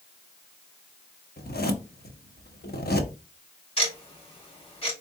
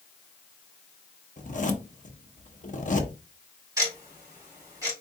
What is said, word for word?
(no speech)